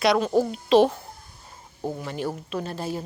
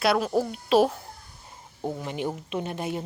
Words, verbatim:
karong ugto ug maniugto na dayon